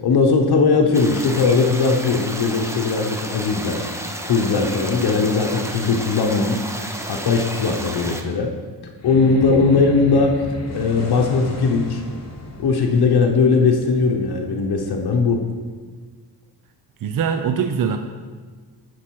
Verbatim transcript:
Ondan sonra tavaya atıyorum. İşte tavaya kızartıyorum. Böyle şeyler, acılar, tuzlar falan. Genelde zaten tuzlu kullanmam. Hatta hiç kullanmam böyle şeyler. Onun da, onun yanında e, basmati pirinç. O şekilde genelde öyle besleniyorum yani. Benim beslenmem bu. Güzel, o da güzel ha.